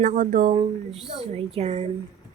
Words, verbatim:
na odong. So, ayan.